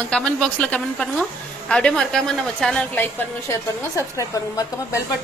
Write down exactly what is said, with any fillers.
Comment பாக்ஸ்ல comment பண்ணுங்க. அப்படியே மறக்காம நம்ம சேனலுக்கு லைக் பண்ணுங்க, ஷேர் பண்ணுங்க, சப்ஸ்கிரைப் பண்ணுங்க. மறக்காம பெல் பட்டன்